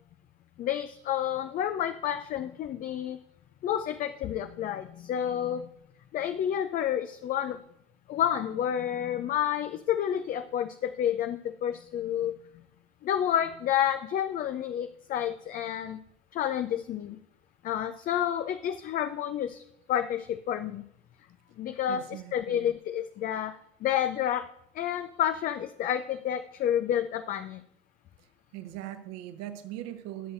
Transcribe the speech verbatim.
based on where my passion can be most effectively applied. So, the ideal career is one one where my stability affords the freedom to pursue the work that genuinely excites and challenges me. Uh, so it is harmonious partnership for me because Exactly. stability is the bedrock and passion is the architecture built upon it. Exactly. That's beautiful.